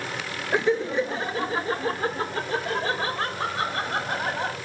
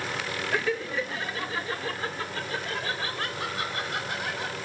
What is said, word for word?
(no speech)